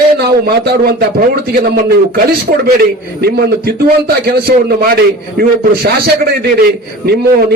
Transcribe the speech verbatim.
ನಾವು ಮಾತಾಡುವಂತಹ ಪ್ರವೃತ್ತಿಗೆ ನಮ್ಮನ್ನು ನೀವು ಕಳಿಸಿಕೊಡ್ಬೇಡಿ. ನಿಮ್ಮನ್ನು ತಿದ್ದುವಂತಹ ಕೆಲಸವನ್ನು ಮಾಡಿ. ನೀವೊಬ್ಬರು ಶಾಸಕರಿದ್ದೀರಿ. ನಿಮ್ಮ